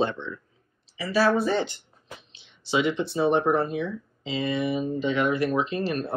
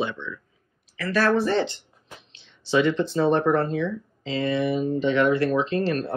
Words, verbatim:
Leopard. And that was it. So I did put Snow Leopard on here, and I got everything working, and